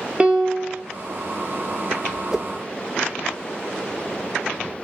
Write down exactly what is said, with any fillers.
(no speech)